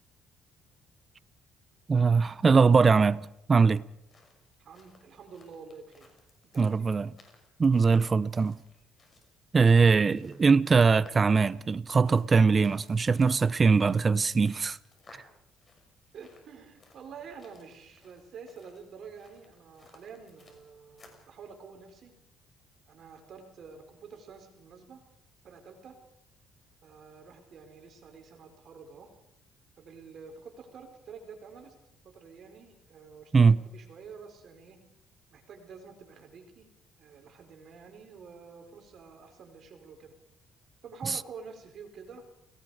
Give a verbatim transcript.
آه، ايه الاخبار يا عماد؟ عامل ايه؟ الحمد الحمد لله والله بخير. انت يا رب عامل ايه؟ دايما. زي الفل، تمام. إيه انت كعماد بتخطط تعمل ايه مثلا؟ شايف نفسك فين بعد خمس سنين؟ والله انا مش رئيس لهذه الدرجه، يعني انا حاليا آه، بحاول اقوي نفسي. انا اخترت انا كمبيوتر ساينس بالمناسبه، سنه ثالثه. الواحد يعني لسه عليه سنه تخرج اهو. فبال... فكنت اخترت تراك داتا اناليست الفتره دي يعني. آه، واشتغلت مم. بيه شويه، بس يعني ايه، محتاج لازم تبقى خريجي آه، لحد ما يعني، وفرصه احسن للشغل وكده. فبحاول اقوي نفسي فيه وكده.